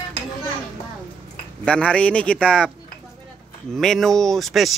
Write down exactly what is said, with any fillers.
Dan hari ini kita menu spesial